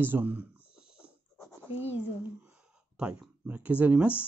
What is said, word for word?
reason. reason. طيب مركزة يا ريماس.